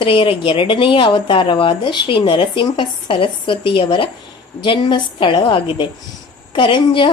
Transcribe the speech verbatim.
ದತ್ತಾತ್ರೇಯರ ಎರಡನೆಯ ಅವತಾರವಾದ ಶ್ರೀ ನರಸಿಂಹ ಸರಸ್ವತಿಯವರ ಜನ್ಮಸ್ಥಳವಾಗಿದೆ. ಕರಂಜ